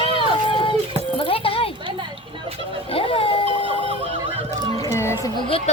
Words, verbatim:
Maghay ka, hay. Si Bugot.